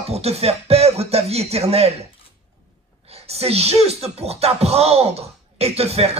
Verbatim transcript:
pour te faire perdre ta vie éternelle. C'est juste pour t'apprendre et te faire grandir.